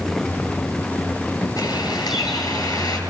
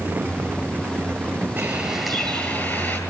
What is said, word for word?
(no speech)